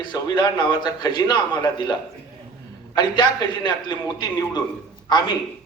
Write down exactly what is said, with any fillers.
संविधान नावाचा खजिना आम्हाला दिला आणि त्या खजिन्यातले मोती निवडून आम्ही